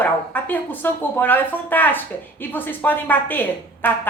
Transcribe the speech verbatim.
A percussão corporal é fantástica e vocês podem bater. Tá, tá.